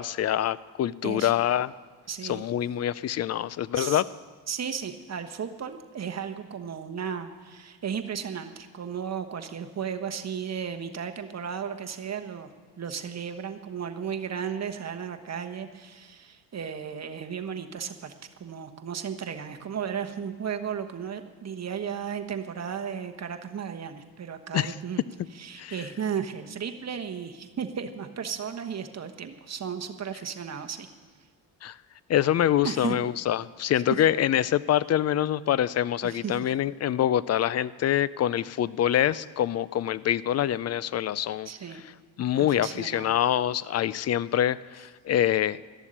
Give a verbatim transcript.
sea Eso, cultura, son sí. muy, muy aficionados, ¿es verdad? Sí, sí, al fútbol es algo como una, es impresionante, como cualquier juego así de mitad de temporada o lo que sea, lo, lo celebran como algo muy grande, salen a la calle, eh, es bien bonita esa parte, como, como se entregan, es como ver un juego, lo que uno diría ya en temporada de Caracas Magallanes, pero acá es, mm, es, mm, el triple y es más personas y es todo el tiempo, son súper aficionados, sí. Eso me gusta, me gusta. Siento que en esa parte al menos nos parecemos. Aquí también en, en Bogotá la gente con el fútbol es como, como el béisbol allá en Venezuela. Son Sí, muy aficionados. aficionados. Hay siempre eh,